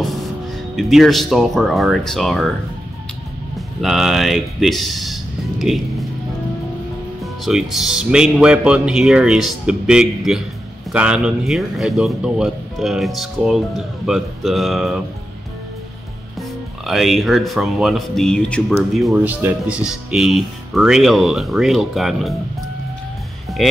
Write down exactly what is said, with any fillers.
the Deerstalker R X R like this. Okay, so its main weapon here is the big cannon here. I don't know what uh, it's called, but uh, I heard from one of the YouTuber viewers that this is a rail rail cannon.